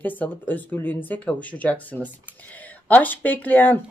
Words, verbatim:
nefes alıp özgürlüğünüze kavuşacaksınız. Aşk bekleyen